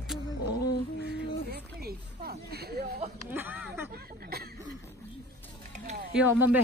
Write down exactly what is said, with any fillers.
哦。Ja, man